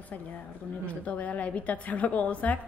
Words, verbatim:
zaila da, orduan nik uste tobe dela ebitatzea horako gauzak.